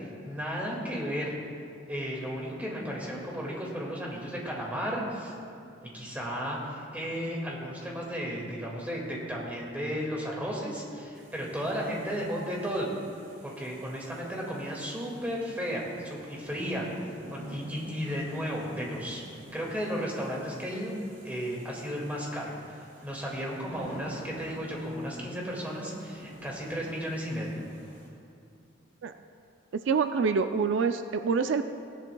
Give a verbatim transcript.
Nada que ver. Eh, lo único que me parecieron como ricos fueron los anillos de calamar y quizá eh, algunos temas de, digamos, de, de, también de los arroces, pero toda la gente dejó de todo, porque honestamente la comida es súper fea y fría. Y, y, y de nuevo, de los, creo que de los restaurantes que he ido, eh, ha sido el más caro. Nos salieron como a unas, ¿qué te digo yo? Como unas quince personas, casi tres millones y medio. Es que Juan Camilo, uno es, uno es el